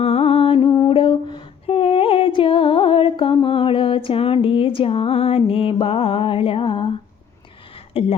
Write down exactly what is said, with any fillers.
કાનુડો હે જળ કમળ ચાંડી જાને બાળા।